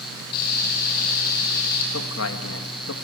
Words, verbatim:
subscribe